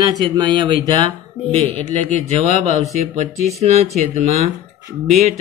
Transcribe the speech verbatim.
ના છેદમાં અહીંયા વધ્યા બે એટલે કે જવાબ આવશે પચીસ ના છેદમાં બે